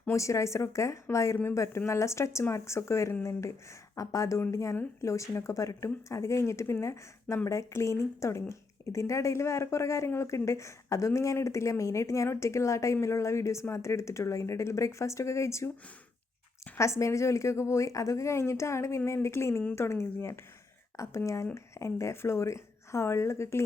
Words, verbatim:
മോയ്സ്ചറൈസറൊക്കെ വയറുമേൽ പുരട്ടും. നല്ല സ്ട്രെച്ച് മാർക്സൊക്കെ വരുന്നുണ്ട്. അപ്പോൾ അതുകൊണ്ട് ഞാൻ ലോഷനൊക്കെ പുരട്ടും. അത് കഴിഞ്ഞിട്ട് പിന്നെ നമ്മുടെ ക്ലീനിങ് തുടങ്ങി. ഇതിൻ്റെ ഇടയിൽ വേറെ കുറേ കാര്യങ്ങളൊക്കെ ഉണ്ട്, അതൊന്നും ഞാൻ എടുത്തില്ല. മെയിനായിട്ട് ഞാൻ ഒറ്റയ്ക്കുള്ള ടൈമിലുള്ള വീഡിയോസ് മാത്രമേ എടുത്തിട്ടുള്ളൂ. അതിൻ്റെ ഇടയിൽ ബ്രേക്ക്ഫാസ്റ്റൊക്കെ കഴിച്ചു, ഹസ്ബൻഡ് ജോലിക്കൊക്കെ പോയി. അതൊക്കെ കഴിഞ്ഞിട്ടാണ് പിന്നെ എൻ്റെ ക്ലീനിങ് തുടങ്ങിയത് ഞാൻ. അപ്പം ഞാൻ എൻ്റെ ഫ്ലോറ് ഹാളിലൊക്കെ ക്ലീൻ